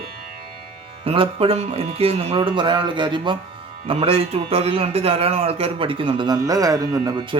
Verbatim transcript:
നിങ്ങളെപ്പോഴും എനിക്ക് നിങ്ങളോട് പറയാനുള്ള കാര്യം, ഇപ്പം നമ്മുടെ ഈ ട്യൂട്ടോറിയൽ കണ്ട് ധാരാളം ആൾക്കാർ പഠിക്കുന്നുണ്ട്, നല്ല കാര്യം തന്നെ. പക്ഷേ